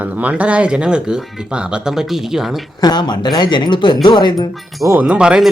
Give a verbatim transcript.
മണ്ടരായ ജനങ്ങൾക്ക് ഇപ്പൊ അബദ്ധം പറ്റിയിരിക്കുവാണ്. ആ മണ്ടരായ ജനങ്ങൾ ഇപ്പൊ എന്തോ പറയുന്നു? ഓ ഒന്നും പറയുന്നില്ല.